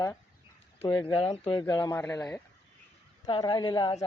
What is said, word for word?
तो एक गळा तो एक गळा मारलेला आहे. तर राहिलेला आज